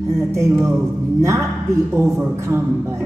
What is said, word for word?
and that they will not be overcome by